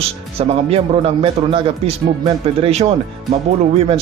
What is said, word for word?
sa mga miyembro ng Metro Naga Peace Movement Federation, Mabulu Women's